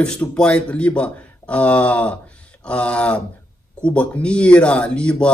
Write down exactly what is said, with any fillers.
вступает либо а, а, Кубок мира, либо